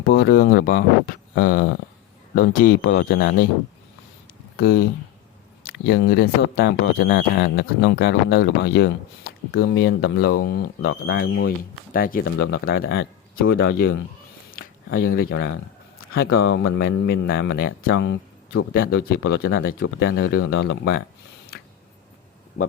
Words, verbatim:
ពោះរឿងរបស់អឺដូនជីពលរចនានេះគឺយើងរៀនសូត្រតាមពលរចនាថានៅក្នុងការរស់នៅរបស់យើងគឺមានដំឡូងដ៏ក្តៅមួយតែជាដំឡូងដ៏ក្តៅដែលអាចជួយដល់យើងឲ្យយើងរីកចម្រើនហើយក៏មិនមែនមានណាម្នាក់ចង់ជួបប្រទះដូចជាពលរចនាដែលជួបប្រទះនៅរឿងដ៏លំបាកបើ